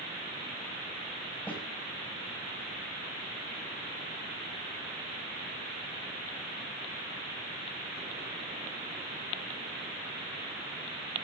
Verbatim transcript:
(no speech)